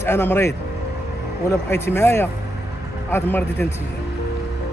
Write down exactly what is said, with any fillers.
انا مريض ولا بقيتي معايا عاد مرضي تنتيا.